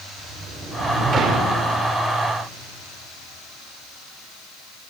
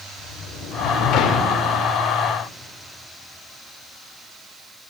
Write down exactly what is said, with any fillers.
(no speech)